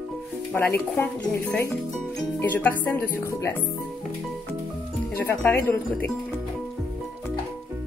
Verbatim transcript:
voilà, les coins du millefeuille. Et je parsème de sucre glace. Et je vais faire pareil de l'autre côté.